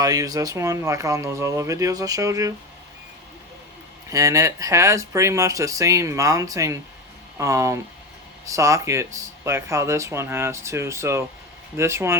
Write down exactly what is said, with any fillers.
I use this one like on those other videos I showed you. And it has pretty much the same mounting um, sockets like how this one has too. So this one